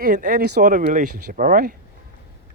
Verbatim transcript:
in any sort of relationship, all right?